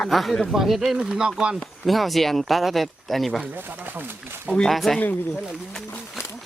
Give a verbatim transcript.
นี่ต้องฝากเฮ็ดได้มันสินอกก่อนนี่เฮาสิอันตัดเอาแต่อันนี้บ่เอาวีนึงนึง